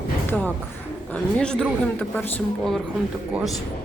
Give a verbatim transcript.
Так, між другим та першим поверхом також